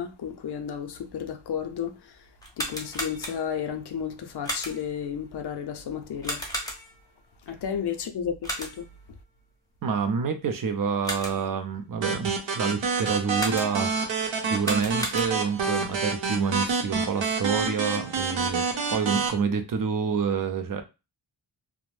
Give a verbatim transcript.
con cui andavo super d'accordo, di conseguenza era anche molto facile imparare la sua materia. A te invece cosa è piaciuto? Ma a me piaceva, vabbè, la letteratura sicuramente, comunque materie più umanistiche, un po' la storia, e poi com- come hai detto tu, eh, cioè,